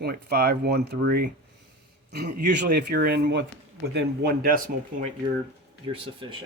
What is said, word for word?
point five one three. Usually if you're in with, within one decimal point, you're, you're sufficient.